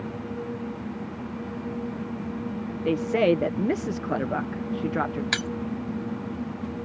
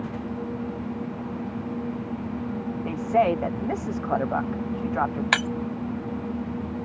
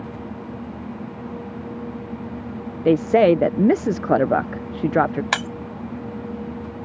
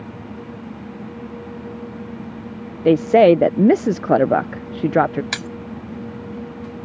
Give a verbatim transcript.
They say that Missus Clutterbuck, she dropped her